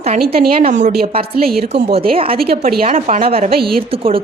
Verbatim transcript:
தனித்தனியாக நம்மளுடைய பர்ஸில் இருக்கும்போதே அதிகப்படியான பண வரவை ஈர்த்து கொடுக்கும்.